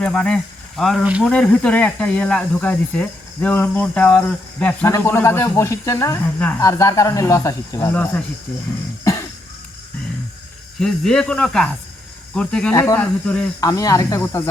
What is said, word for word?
মানে আর মনের ভিতরে একটা ইয়ে ঢুকাই দিছে যে ওর মনটা আর ব্যবসা মানে কোনো কাজে বসিচ্ছে না আর যার কারণে লস আসছে লস আসছে সে যে কোনো কাজ করতে গেলে তার ভিতরে আমি আরেকটা কথা